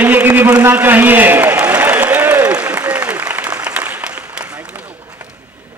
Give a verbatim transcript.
चाहिए कि नहीं बढ़ना चाहिए?